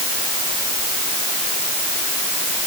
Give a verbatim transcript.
(no speech)